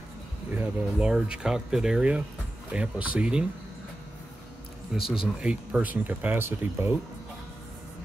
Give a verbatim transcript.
We have a large cockpit area, ample seating. This is an eight-person capacity boat.